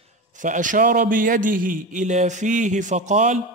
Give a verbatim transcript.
فأشار بيده إلى فيه فقال: